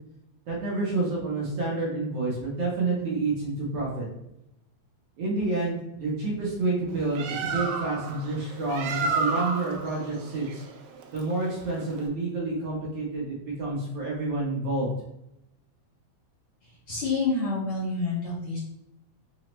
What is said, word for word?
That never shows up on a standard invoice, but definitely eats into profit. In the end, the cheapest way to build is build fast and build strong because the longer a project sits, the more expensive and legally complicated it becomes for everyone involved. Seeing how well you handle these